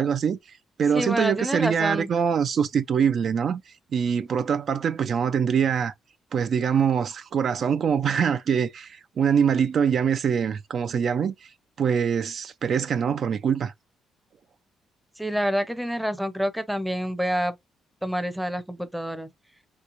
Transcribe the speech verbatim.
algo así, pero Sí, siento bueno, yo que tienes sería razón. algo sustituible, ¿no? Y por otra parte, pues yo no tendría, pues digamos, corazón como para que un animalito, llámese como se llame, pues perezca, ¿no? Por mi culpa. Sí, la verdad que tienes razón. Creo que también voy a tomar esa de las computadoras.